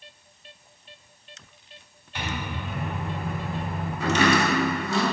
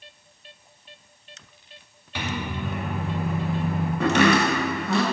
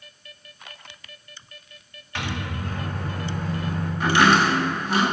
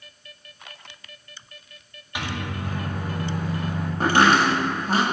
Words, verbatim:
(no speech)